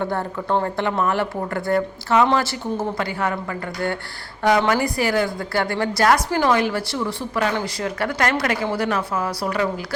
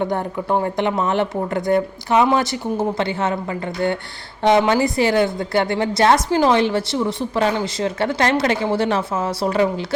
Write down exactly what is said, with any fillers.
இருக்கட்டும், வெத்தலை மாலை போடுறது, காமாட்சி குங்குமம் பரிகாரம் பண்ணுறது, மணி சேரறதுக்கு, அதே மாதிரி ஜாஸ்மின் ஆயில் வச்சு ஒரு சூப்பரான விஷயம் இருக்குது. அது டைம் கிடைக்கும் போது நான் சொல்கிறேன் உங்களுக்கு.